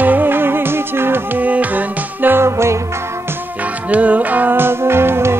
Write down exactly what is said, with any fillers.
way to heaven, no way, there's no other way.